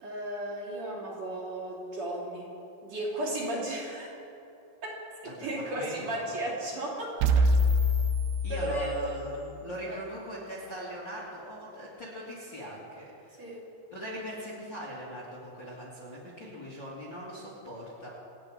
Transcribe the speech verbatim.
Eh, io amavo Johnny di Quasi Magia. Di Quasi Magia Johnny. Io lo riproduco in testa a Leonardo, oh, te lo dissi anche. Sì. Lo devi perseguitare Leonardo con quella canzone, perché lui Johnny non lo sopporta.